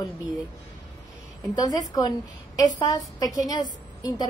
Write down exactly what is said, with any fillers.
olvide. Entonces, con estas pequeñas intervenciones